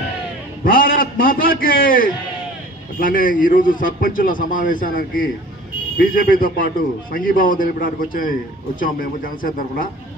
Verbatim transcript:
భారత్ మాతాకి. అట్లానే ఈరోజు సర్పంచుల సమావేశానికి బీజేపీతో పాటు సంఘీభావం తెలిపడానికి వచ్చే వచ్చాము మేము జనసేన తరఫున.